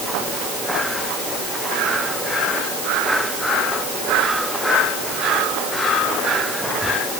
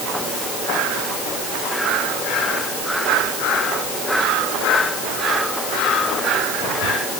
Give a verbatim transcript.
(no speech)